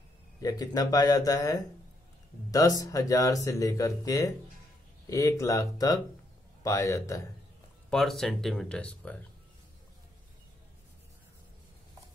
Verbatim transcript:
यह कितना पाया जाता है, दस हजार से लेकर के एक लाख तक पाया जाता है पर सेंटीमीटर स्क्वायर।